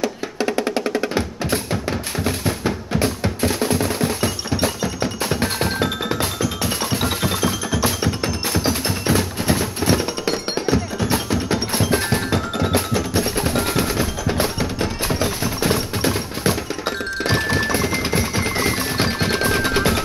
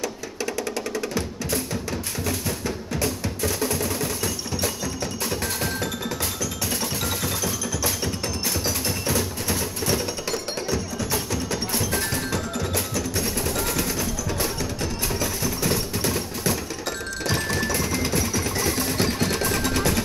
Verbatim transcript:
(no speech)